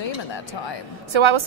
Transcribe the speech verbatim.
name in that time. So I was